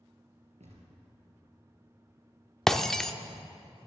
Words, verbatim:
(no speech)